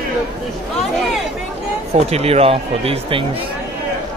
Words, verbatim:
forty lira for these things.